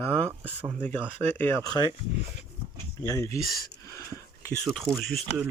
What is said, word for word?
Là, sont dégrafés et après il y a une vis qui se trouve juste là.